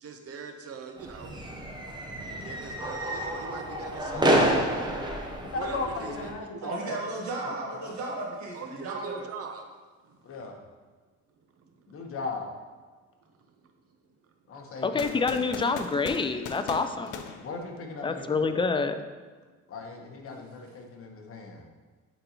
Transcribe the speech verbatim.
just there to, you know, get his money. He might be there for something. Whatever the case may be. Oh, he got a new job. A new job application. Oh, he got a new job. Yeah. New job. Okay, if he got a new job, great. That's awesome. What if he picking up? That's really good. Like, he got his medication in his hand.